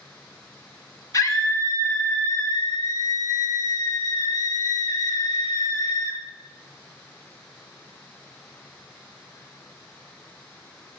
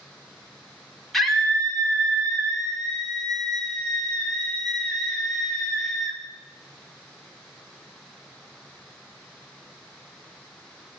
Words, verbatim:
(no speech)